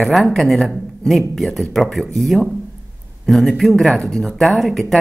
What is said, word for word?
arranca nella nebbia del proprio io, non è più in grado di notare che tale